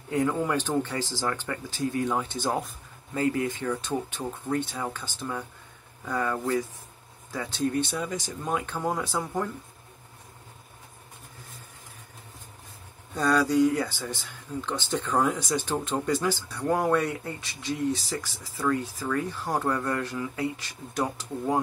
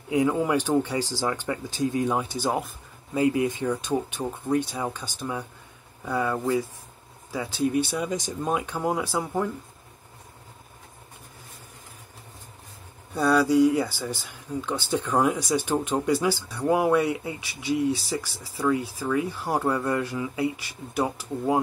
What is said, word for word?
In almost all cases I expect the T V light is off. Maybe if you're a TalkTalk retail customer uh, with their T V service, it might come on at some point. Uh, the yeah, so it's got a sticker on it that says TalkTalk Business. Huawei H G six thirty-three, hardware version H dot one.